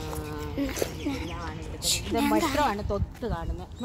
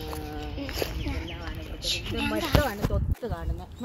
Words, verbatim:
തൊത്ത് കാണുന്നത്